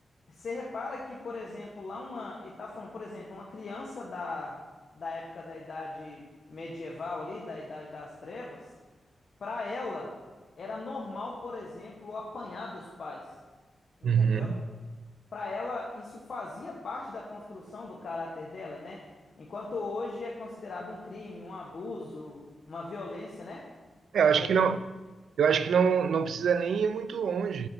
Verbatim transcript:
Você repara que, por exemplo, lá uma, ele está falando, por exemplo, uma criança da, da época da idade medieval, ali, da idade das trevas, para ela era normal, por exemplo, apanhar dos pais, entendeu? Uhum. Para ela, isso fazia parte da construção do caráter dela, né? Enquanto hoje é considerado um crime, um abuso, uma violência, né? É, eu acho que não, eu acho que não, não precisa nem ir muito longe.